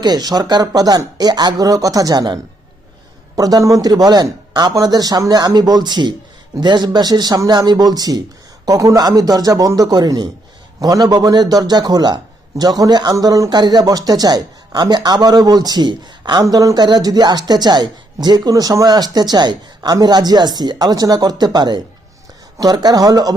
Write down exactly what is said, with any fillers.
কে সরকার প্রধান এ আগ্রহ কথা জানান। প্রধানমন্ত্রী বলেন, আপনাদের সামনে আমি বলছি, দেশবাসীর সামনে আমি বলছি, কখনো আমি দরজা বন্ধ করিনি। গণভবনের দরজা খোলা। যখনই আন্দোলনকারীরা বসতে চায়, আমি আবারও বলছি, আন্দোলনকারীরা যদি আসতে চায়, যে কোনো সময় আসতে চায়, আমি রাজি আছি, আলোচনা করতে পারে। দরকার হল